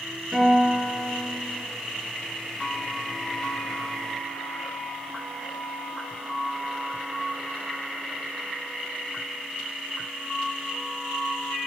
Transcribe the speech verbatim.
(no speech)